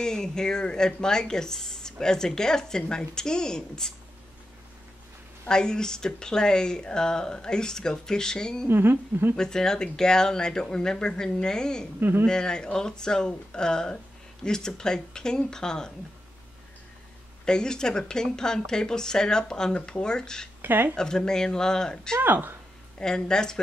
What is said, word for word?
Being here at Migas as a guest in my teens, I used to play, uh, I used to go fishing mm-hmm, mm-hmm. with another gal, and I don't remember her name. Mm-hmm. And then I also uh, used to play ping pong. They used to have a ping pong table set up on the porch okay. of the main lodge. Oh. And that's what